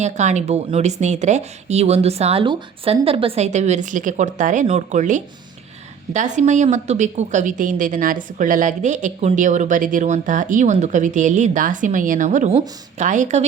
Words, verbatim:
ಕಾಣಿಬು. ನೋಡಿ ಸ್ನೇಹಿತರೆ, ಈ ಒಂದು ಸಾಲು ಸಂದರ್ಭ ಸಹಿತ ವಿವರಿಸಲಿಕ್ಕೆ ಕೊಡ್ತಾರೆ, ನೋಡ್ಕೊಳ್ಳಿ. ದಾಸಿಮಯ್ಯ ಮತ್ತು ಬೆಕ್ಕು ಕವಿತೆಯಿಂದ ಇದನ್ನು ಆರಿಸಿಕೊಳ್ಳಲಾಗಿದೆ. ಎಕ್ಕುಂಡಿಯವರು ಬರೆದಿರುವಂತಹ ಈ ಒಂದು ಕವಿತೆಯಲ್ಲಿ ದಾಸಿಮಯ್ಯನವರು ಕಾಯಕವೇ